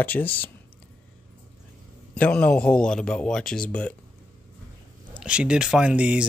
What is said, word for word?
Watches. Don't know a whole lot about watches, but she did find these